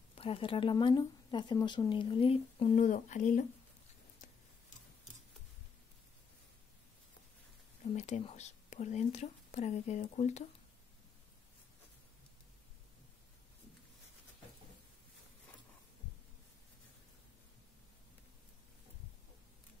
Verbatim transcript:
Para cerrar la mano le hacemos un, nido, un nudo al hilo, lo metemos por dentro para que quede oculto